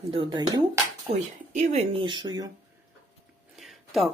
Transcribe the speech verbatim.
додаю, ой, і вимішую. Так,